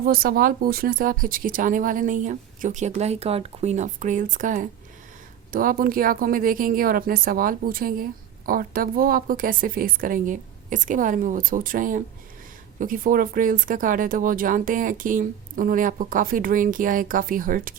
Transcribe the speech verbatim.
वो सवाल पूछने से आप हिचकिचाने वाले नहीं हैं, क्योंकि अगला ही कार्ड क्वीन ऑफ ग्रेल्स का है। तो आप उनकी आंखों में देखेंगे और अपने सवाल पूछेंगे, और तब वो आपको कैसे फेस करेंगे इसके बारे में वो सोच रहे हैं। क्योंकि फोर ऑफ ग्रेल्स का कार्ड है, तो वो जानते हैं कि उन्होंने आपको काफ़ी ड्रेन किया है, काफ़ी हर्ट